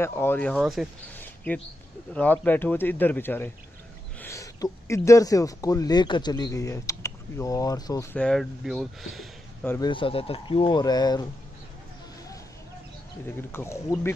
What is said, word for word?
और यहाँ से ये रात बैठे हुए थे इधर बेचारे, तो इधर से उसको लेकर चली गई है यार। सो सैड न्यूज़ यार, मेरे साथ ऐसा क्यों हो रहा है यार। लेकिन खून भी